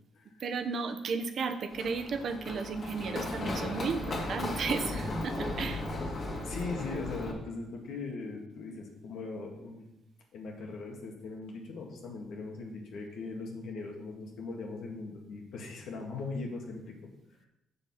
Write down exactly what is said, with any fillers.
Pero no tienes que darte crédito porque los ingenieros también son muy importantes. Sí, sí, o sea, pues es lo que tú dices, como en la carrera ustedes tienen un dicho, nosotros también tenemos el dicho de que los ingenieros somos los que moldeamos el mundo, y pues sí suena muy egocéntrico,